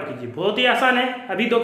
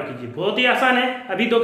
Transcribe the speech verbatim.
कीजिए, बहुत ही आसान है। अभी दो